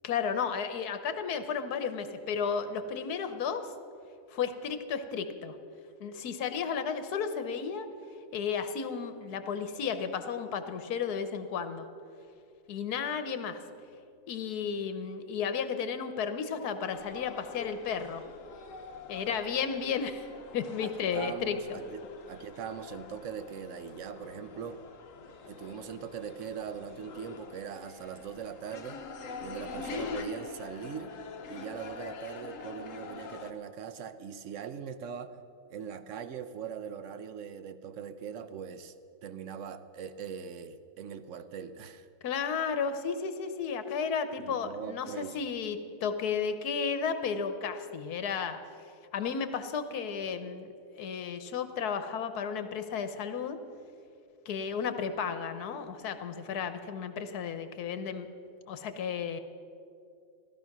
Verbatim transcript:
Claro, no, eh, acá también fueron varios meses, pero los primeros dos fue estricto, estricto. Si salías a la calle solo se veía eh, así un, la policía que pasaba un patrullero de vez en cuando y nadie más. Y, y había que tener un permiso hasta para salir a pasear el perro. Era bien, bien, viste, estricto. Aquí, aquí estábamos en toque de queda y ya, por ejemplo, estuvimos en toque de queda durante un tiempo que era hasta las dos de la tarde, donde las personas podían salir y ya a las dos de la tarde todo el mundo tenía que estar en la casa y si alguien estaba en la calle fuera del horario de, de toque de queda, pues terminaba eh, eh, en el cuartel. Claro, sí, sí, sí, sí, acá era tipo, no sé si toque de queda, pero casi, era, a mí me pasó que eh, yo trabajaba para una empresa de salud, que una prepaga, ¿no? O sea, como si fuera, viste, una empresa de, de que venden, o sea que